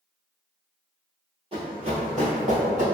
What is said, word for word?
(no speech)